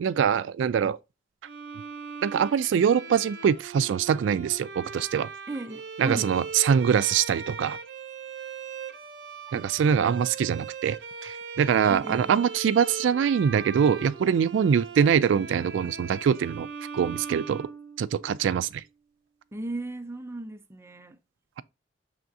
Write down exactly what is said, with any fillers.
なんか、なんだろう。なんかあまりそのヨーロッパ人っぽいファッションしたくないんですよ、僕としては。うん。なんかそのサングラスしたりとか、なんかそういうのがあんま好きじゃなくて。だかうんら、あの、あんま奇抜じゃないんだけど、いや、これ日本に売ってないだろうみたいなところのその妥協点の服を見つけると、ちょっと買っちゃいますね。うん。えー、そうなんですね。